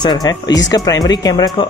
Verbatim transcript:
है जिसका primary camera का